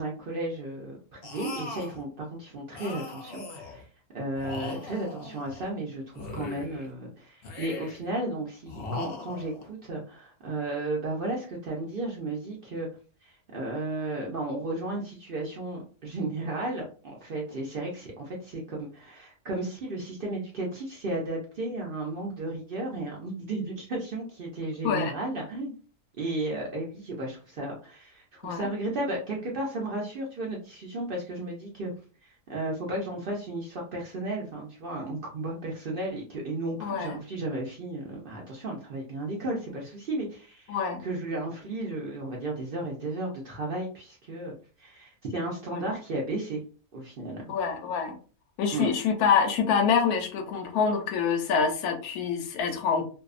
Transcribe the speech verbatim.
un collège, heu, privé et ça, ils font par contre, ils font très attention, heu, très attention à ça, mais je trouve quand même, heu mais au final, donc si quand quand j'écoute, heu, bah, voilà ce que tu as à me dire, je me dis que, heu, bah, on rejoint une situation générale, en fait et c'est vrai que c'est en fait, c'est comme comme si le système éducatif s'est adapté à un manque de rigueur et à un manque d'éducation qui était Ouais. général et heu et oui, bah, je trouve ça je trouve ça Ouais. regrettable. Quelque part, ça me rassure, tu vois, notre discussion parce que je me dis que, heu, faut pas que j'en fasse une histoire personnelle, enfin, tu vois, un combat personnel et que et non plus que Ouais. j'inflige à ma fille, heu, bah, attention, elle travaille bien à l'école, c'est pas le souci, mais Ouais. que je lui inflige, heu, on va dire des heures et des heures de travail puisque, heu, c'est un Ouais. standard qui a baissé, au final. Ouais, ouais. Mais je suis je Mmh. suis pas je suis pas mère, mais je peux comprendre que ça ça puisse être en